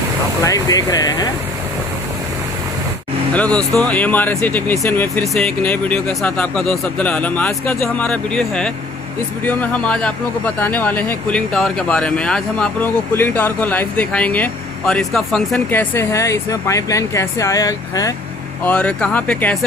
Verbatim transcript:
आप लाइव देख रहे हैं। हेलो दोस्तों, M R S C technician में फिर से एक नए वीडियो के साथ आपका दोस्त अब्दुल आलम। आज का जो हमारा वीडियो है, इस वीडियो में हम आज आप लोगों को बताने वाले हैं कूलिंग टावर के बारे में। आज हम आप लोगों को कूलिंग टावर को लाइव दिखाएंगे और इसका फंक्शन कैसे है, इसमें पाइपलाइन कैसे आया है और कहाँ पे कैसे